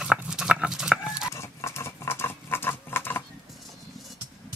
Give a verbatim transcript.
(no speech)